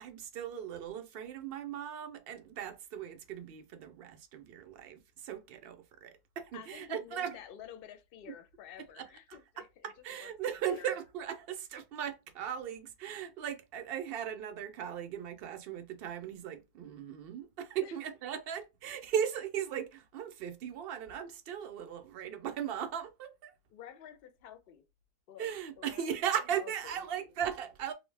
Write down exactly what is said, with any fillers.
I'm still a little afraid of my mom, and that's the way it's going to be for the rest of your life. So get over it. I live that little bit of fear forever. The rest of my colleagues, like I, I had another colleague in my classroom at the time, and he's like, mm-hmm. he's he's like, I'm fifty-one, and I'm still a little afraid of my mom. Reverence is healthy. Look, yeah, I, I like that. I